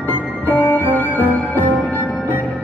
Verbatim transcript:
(no speech)